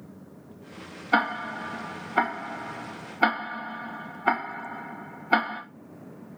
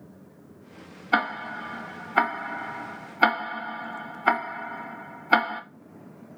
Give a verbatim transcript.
(no speech)